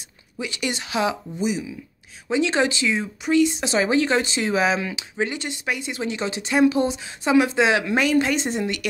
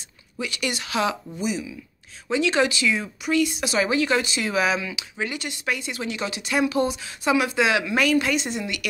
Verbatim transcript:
which is her womb. When you go to priests, sorry, when you go to um, religious spaces, when you go to temples, some of the main places in the